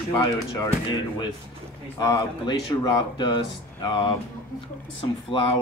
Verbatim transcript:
biochar in with uh, glacier rock dust, uh, some flour.